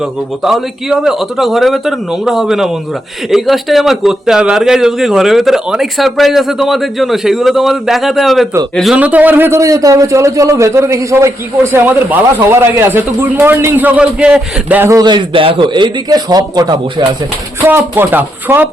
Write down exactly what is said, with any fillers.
করবো, তাহলে কি হবে, অতটা ঘরের ভেতরে নোংরা হবে না বন্ধুরা। এই কাজটাই আমার করতে হবে। আর গাইস আজকে ঘরের ভেতরে অনেক সারপ্রাইজ আছে তোমাদের জন্য, সেগুলো তোমাদের দেখাতে হবে। তো এর জন্য তো আমার ভেতরে যেতে হবে। চলো চলো ভেতরে দেখি সবাই কি করছে। আমাদের বালা সবার আগে আছে। তো গুড মর্নিং সকলকে। দেখো গাইস দেখো, এইদিকে সব কটা বসে আছে, সব কটা সব